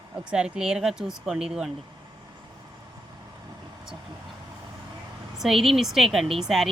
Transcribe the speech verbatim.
ఒకసారి క్లియర్గా చూసుకోండి. ఇదిగోండి. సో ఇది మిస్టేక్ అండి ఈ శారీ.